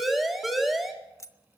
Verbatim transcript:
(no speech)